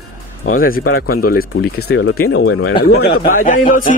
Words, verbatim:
Vamos a ver si para cuando les publique este video lo tiene. O bueno, en algún momento vaya y lo siga.